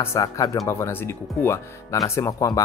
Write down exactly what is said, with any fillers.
Sasa kadri ambavyo anazidi kukua, na anasema kwamba